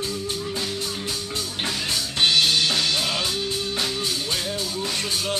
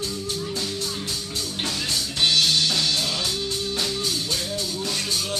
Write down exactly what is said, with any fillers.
Werewolf